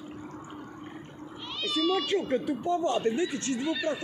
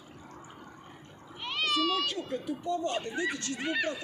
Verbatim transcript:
Если мочок туповатый, видите, через него проходит.